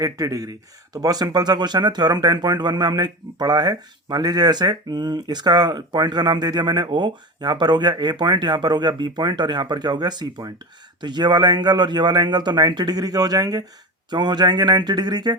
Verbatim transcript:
अस्सी डिग्री। तो बहुत सिंपल सा क्वेश्चन है, थ्योरम टेन पॉइंट वन में हमने पढ़ा है। मान लीजिए ऐसे इसका पॉइंट का नाम दे दिया मैंने O, यहाँ पर हो गया A पॉइंट, यहाँ पर हो गया B पॉइंट और यहाँ पर क्या हो गया C पॉइंट। तो ये वाला एंगल और ये वाला एंगल तो नब्बे डिग्री के हो जाएंगे। क्यों हो जाएंगे नब्बे डिग्री के?